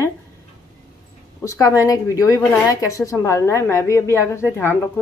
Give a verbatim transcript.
उसका मैंने एक वीडियो भी बनाया कैसे संभालना है। मैं भी अभी आगे से ध्यान रखूँ।